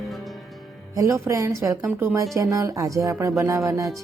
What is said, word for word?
Hello friends, welcome to my channel. આજે આપણે બનાવવાના